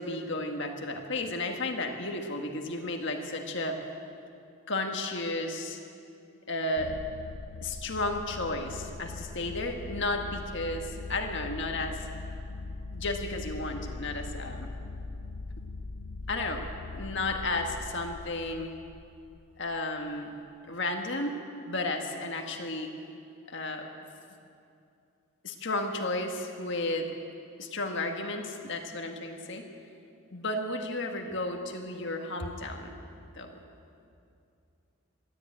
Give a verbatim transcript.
be going back to that place. And I find that beautiful because you've made like such a conscious, uh, strong choice as to stay there, not because, I don't know, not as, just because you want to, not as, um, I don't know, not as something um, random, but as an actually uh, strong choice with strong arguments. That's what I'm trying to say. But would you ever go to your hometown?